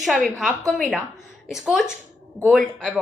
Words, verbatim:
शिक्षा विभाग को मिला स्कॉच गोल्ड अवार्ड।